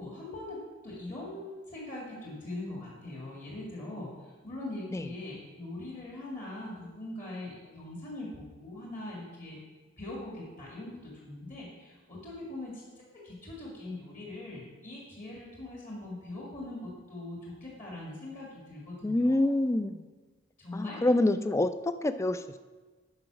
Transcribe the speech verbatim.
어 한 번은 또 이런 생각이 좀 드는 것 같아요. 예를 들어 물론 네. 이렇게 요리를 하나 누군가의 영상을 보고 하나 이렇게 배워 보겠다 이런 것도 좋은데 어떻게 보면 진짜 기초적인 요리를 '이 기회를 통해서 한번 배워보는 것도 좋겠다.'라는 생각이 들거든요. 음. 아 정말 그러면은 좀 어떻게 배울 수 있